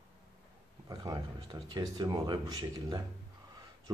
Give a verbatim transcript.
Bakın arkadaşlar, kestirme olayı bu şekilde.